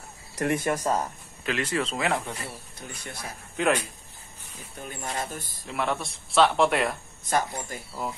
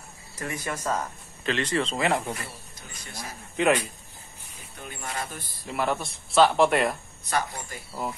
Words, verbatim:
Deliciosa. Delicious, enak berarti. Deliciosa. Piro iki? Itu lima ratus. lima ratus sak pote ya? Sak pote. Oh.